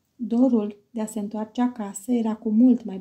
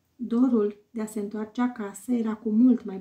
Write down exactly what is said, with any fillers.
Dorul de a se întoarce acasă era cu mult mai